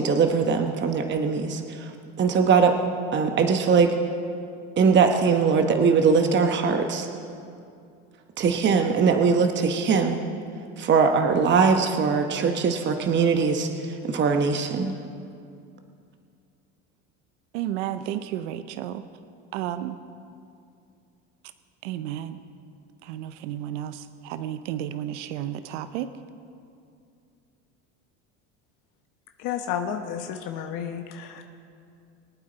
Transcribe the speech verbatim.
deliver them from their enemies. And so God, uh, I just feel like in that theme, Lord, that we would lift our hearts to him, and that we look to him for our lives, for our churches, for our communities, and for our nation. Amen. Thank you, Rachel. Um, amen. I don't know if anyone else have anything they'd want to share on the topic. Yes, I love this, Sister Marie.